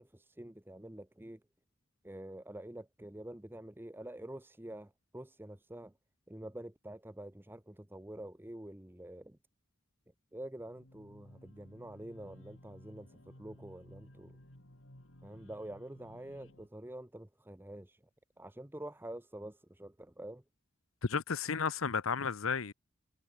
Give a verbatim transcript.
في الصين بتعمل لك ايه، آه، الاقي لك اليابان بتعمل ايه، الاقي روسيا روسيا نفسها المباني بتاعتها بقت مش عارف متطورة وايه وال ايه يا جدعان، انتوا هتتجننوا علينا ولا انتوا عايزيننا نسافر لكم ولا انتوا فاهم؟ بقوا يعملوا دعاية بطريقة انت ما تتخيلهاش يعني عشان تروح يا اسطى، بس مش اكتر، فاهم؟ انت شفت الصين اصلا بقت عامله ازاي؟